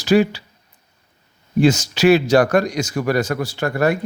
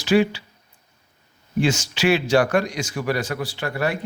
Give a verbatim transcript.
straight, ये straight जाकर इसके ऊपर ऐसा कुछ टकराएगी